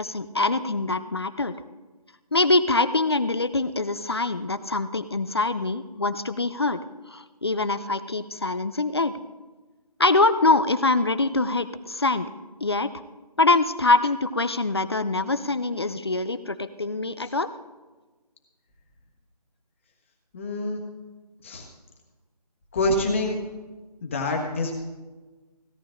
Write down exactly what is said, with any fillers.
missing anything that mattered. Maybe typing and deleting is a sign that something inside me wants to be heard, even if I keep silencing it. I don't know if I'm ready to hit send yet, but I'm starting to question whether never sending is really protecting me at all. Hmm, questioning that is